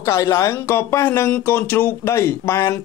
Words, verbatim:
cài láng có ba nâng con trụ đây bàn